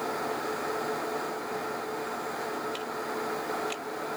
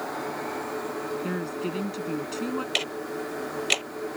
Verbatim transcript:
There's getting to be too much.